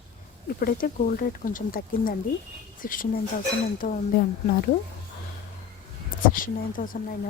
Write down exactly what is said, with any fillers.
ఇప్పుడైతే gold rate కొంచెం తగ్గిందండి. సిక్స్టీ నైన్ థౌసండ్ ఎంతో ఉంది అంటున్నారు. Sixty nine thousand nine